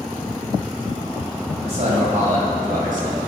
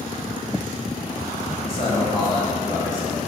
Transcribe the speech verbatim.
So I don't apologize about myself.